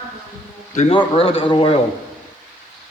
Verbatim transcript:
They're not red at oil.